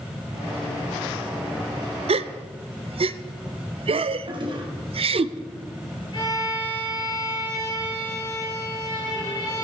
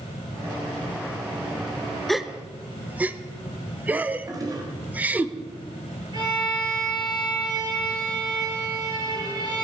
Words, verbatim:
(no speech)